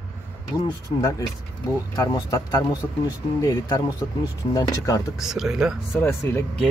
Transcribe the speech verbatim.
Bunun üstünden bu termostat, termostatın üstündeydi. Termostatın üstünden çıkardık. Sırayla. Sırasıyla